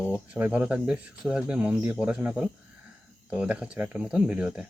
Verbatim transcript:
তো সবাই ভালো থাকবে, সুস্থ থাকবে, মন দিয়ে পড়াশোনা করো। তো দেখা হচ্ছে একটা নতুন ভিডিওতে।